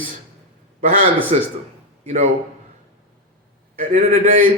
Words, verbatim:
behind the system. You know, at the end of the day,